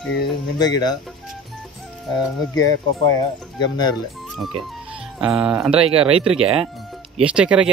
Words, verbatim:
ನಿಂಬೆ ಗಿಡ, ನುಗ್ಗೆ, ಪಪ್ಪಾಯ, ಜಮ್ನೇರ್ಲೆ. ಓಕೆ, ಅಂದರೆ ಈಗ ರೈತರಿಗೆ ಎಷ್ಟು ಎಕರೆಗೆ